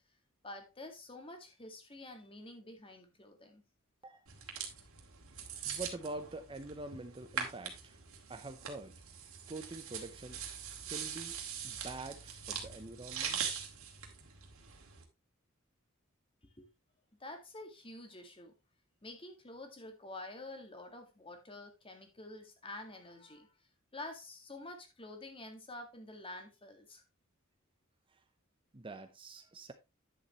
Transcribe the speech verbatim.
But there's so much history and meaning behind clothing. What about the environmental impact? I have heard clothing production can be bad for the environment. That's a huge issue. Making clothes require a lot of water, chemicals, and energy. Plus, so much clothing ends up in the landfills. That's sad.